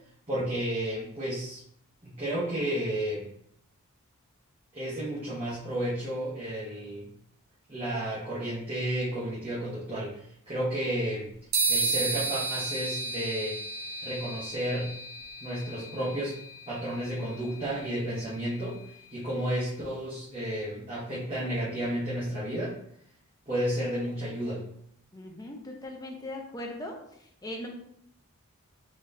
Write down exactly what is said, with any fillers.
porque pues creo que es de mucho más provecho el, la corriente cognitiva conductual. Creo que el ser capaces de reconocer nuestros propios patrones de conducta y de pensamiento y cómo estos eh, afectan negativamente nuestra vida puede ser de mucha ayuda. Ujú, totalmente de acuerdo. Eh, no-